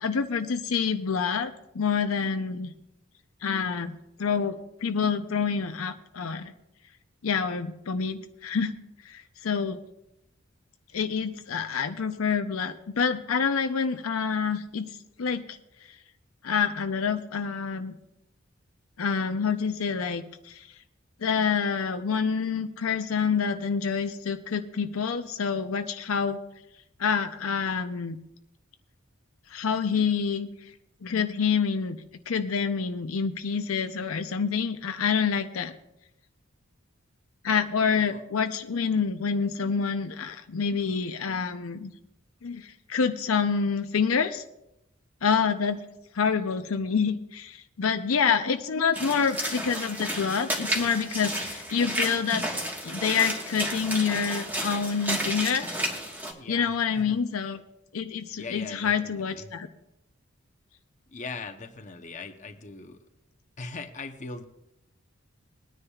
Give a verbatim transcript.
I prefer to see blood more than uh, throw people throwing up, or yeah, or vomit. So it's uh, I prefer blood, but I don't like when uh, it's like uh, a lot of um, um, how do you say, like the one person that enjoys to cook people. So watch how uh, um, how he cut him in cut them in, in pieces or something. I, I don't like that. Uh, or watch when when someone uh, maybe um, cut some fingers. Oh, that's horrible to me. But yeah, it's not more because of the blood. It's more because you feel that they are cutting your own finger. Yeah. You know what I mean? So it, it's yeah, it's yeah, hard definitely. to watch that. Yeah, definitely. I I do. I feel